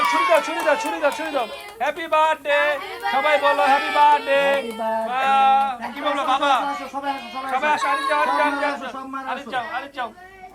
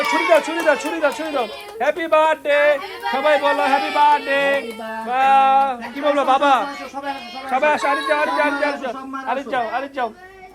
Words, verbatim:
ছুরি দাও ছুরি দাও ছুরি দাও ছুরি দাও হ্যাপি বার্থডে সবাই বলো হ্যাপি বার্থডে কি বলবো বাবা সবাই আসো আরে যাও আরে যাও আরে যাও আরে যাও